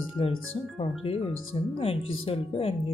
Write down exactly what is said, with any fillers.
Sizler için Fahriye Evcen'in en güzel ve en